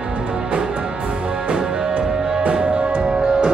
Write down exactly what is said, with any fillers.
(no speech)